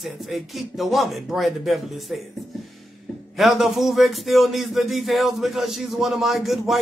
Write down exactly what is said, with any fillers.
and keep the woman, Brandon Beverly says. Heather Fuvik still needs the details because she's one of my good wives.